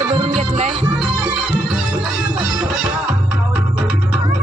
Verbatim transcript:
भरून घेतलाय.